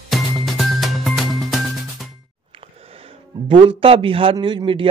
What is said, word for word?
बोलता Bihar news media